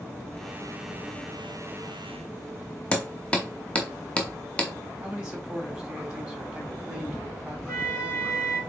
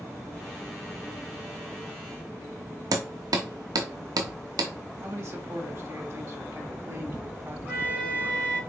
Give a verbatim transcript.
How many supporters do you think it takes for a tank to claim you?